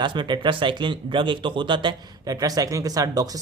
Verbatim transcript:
last में tetracycline drug एक तो होता है, टेट्रासाइक्लिन के साथ डॉक्सी